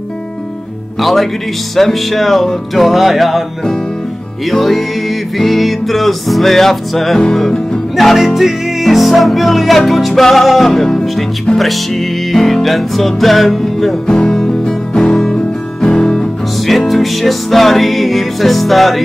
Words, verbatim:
Ale když jsem šel do Hajan, jilý vítr s lijavcem, nalitý jsem byl jako čbán, vždyť prší den co den. Svět už je starý, přestarý,